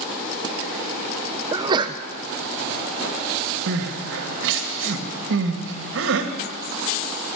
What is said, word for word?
(no speech)